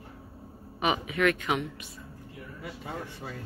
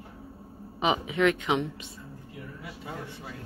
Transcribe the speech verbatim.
Oh, here he comes.